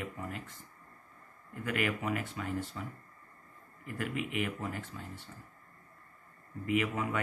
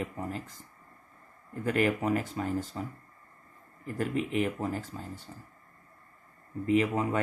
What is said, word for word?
upon x, इधर ए upon x minus one, इधर भी ए upon x minus one, B upon Y